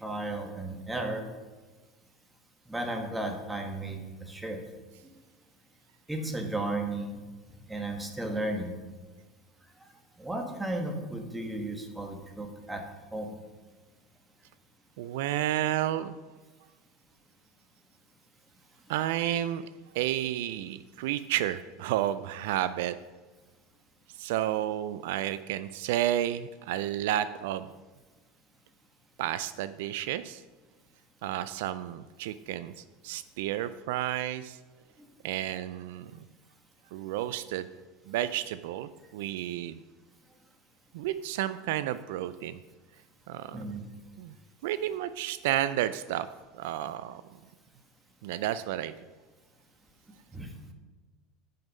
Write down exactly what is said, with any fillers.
trial and error, but I'm glad I made the shift. It's a journey, and I'm still learning. What kind of food do you usually cook at home? Well, I'm a creature of habit. So I can say a lot of pasta dishes, uh, some chicken stir fries, and roasted vegetables with with some kind of protein. Uh, Hmm. Pretty much standard stuff. Um, yeah, that's what I do.